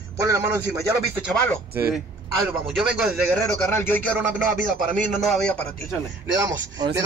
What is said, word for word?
Ponle la mano encima. ¿Ya lo viste, chavalo? Sí. Ahí lo vamos. Yo vengo desde Guerrero, carnal. Yo quiero una nueva vida para mí, una nueva vida para ti. Échale. Le damos. Le